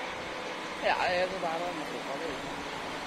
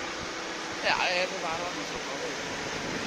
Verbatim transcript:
Dạ em với ba đó mà thuộc ở đây.